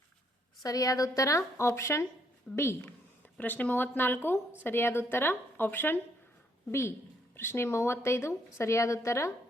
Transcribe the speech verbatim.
ಸರಿಯಾದ ಉತ್ತರ option B. ಪ್ರಶ್ನೆ ಮೂವತ್ನಾಲ್ಕು ಸರಿಯಾದ ಉತ್ತರ ಆಪ್ಷನ್ ಬಿ. ಪ್ರಶ್ನೆ ಮೂವತ್ತೈದು ಸರಿಯಾದ ಉತ್ತರ